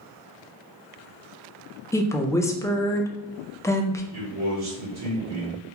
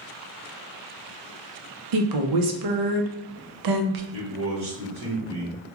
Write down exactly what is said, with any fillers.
People whispered, then... It was the teepee.